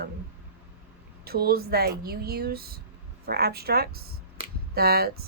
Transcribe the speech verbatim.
um, tools that you use for abstracts. That's